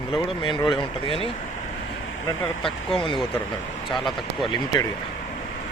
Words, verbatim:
ఇందులో కూడా మెయిన్ రోడే ఉంటుంది కానీ అంటే తక్కువ మంది పోతారు అన్నట్టు, చాలా తక్కువ, లిమిటెడ్గా.